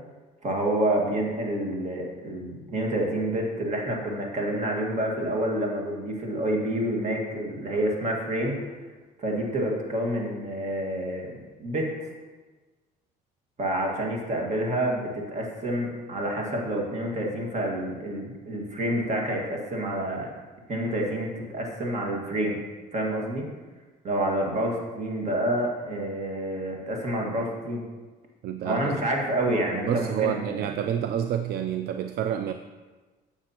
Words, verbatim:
فهو بينقل ال ال اتنين وتلاتين بت اللي احنا كنا اتكلمنا عليهم بقى في الاول لما بنضيف الاي بي والماك اللي هي اسمها فريم، فدي بتبقى بتتكون من بت، فعشان يستقبلها بتتقسم على حسب لو اتنين وتلاتين فالفريم بتاعك هيتقسم على اتنين وتلاتين تتقسم على الفريم، فاهم قصدي؟ لو على اربعة وستين بقى تقسم على اربعة وستين. انت انا مش عارف قوي يعني. بص هو يعني طب انت قصدك يعني انت بتفرق من